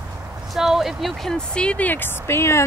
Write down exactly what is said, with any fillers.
So if you can see the expanse